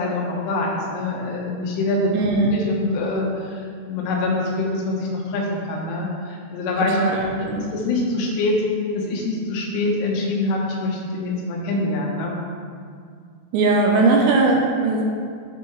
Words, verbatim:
halt auch noch da ist, ne? Äh, nicht jeder betrifft Mhm. sich und, äh, man hat dann das Glück, dass man sich noch treffen kann, ne? Also, da war ich Total. es ist nicht zu spät dass ich nicht zu spät entschieden habe, ich möchte den jetzt mal kennenlernen, ne? Ja, weil nachher